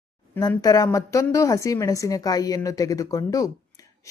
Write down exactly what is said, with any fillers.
ನಂತರ ಮತ್ತೊಂದು ಹಸಿಮೆಣಸಿನಕಾಯಿಯನ್ನು ತೆಗೆದುಕೊಂಡು